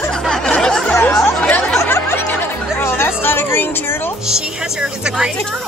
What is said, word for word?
Oh, that's not a green turtle? She has her it's a green turtle.